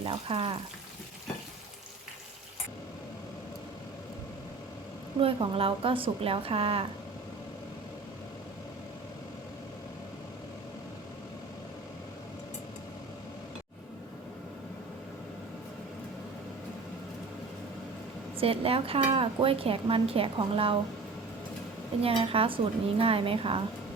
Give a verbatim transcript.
แล้วค่ะกล้วยของเราก็สุกแล้วค่ะเสร็จแล้วค่ะกล้วยแขกมันแขกของเราเป็นยังไงคะสูตรนี้ง่ายไหมคะ